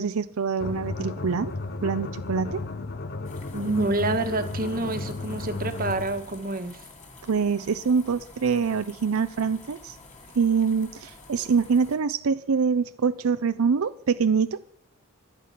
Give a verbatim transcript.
sé si has probado alguna vez el flan, flan de chocolate. No, la verdad que no, eso cómo se prepara o cómo es. Pues es un postre original francés. Eh, es, imagínate una especie de bizcocho redondo, pequeñito,